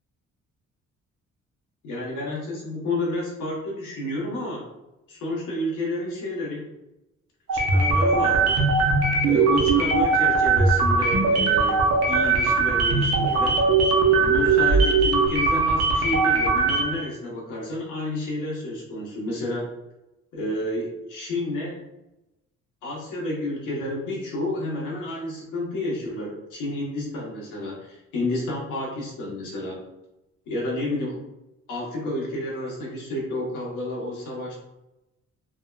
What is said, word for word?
Yani ben açıkçası bu konuda biraz farklı düşünüyorum ama sonuçta ülkelerin şeyleri, çıkarları vardır. Eee, o çıkarlar çerçevesinde, eee, iyi ilişkiler geliştirirler. Bu sadece ülkemize has bir şey değil. Dünyanın neresine bakarsan aynı şeyler söz konusu. Mesela eee Çin'le Asya'daki ülkelerin birçoğu hemen hemen aynı sıkıntıyı yaşıyorlar. Çin, Hindistan mesela. Hindistan, Pakistan mesela. Ya da ne bileyim Afrika ülkeleri arasındaki sürekli o kavgalar, o savaş